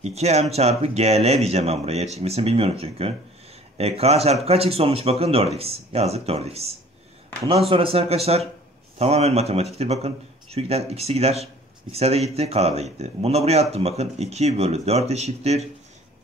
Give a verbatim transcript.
iki m çarpı gl diyeceğim ben buraya. Yer çekmesini bilmiyorum çünkü. E, k çarpı kaç x olmuş bakın? dört x. Yazdık dört x. Bundan sonrası arkadaşlar tamamen matematiktir. Bakın şu giden x'i gider. X'e de gitti. K'da da gitti. Bunu da buraya attım bakın. iki bölü dört eşittir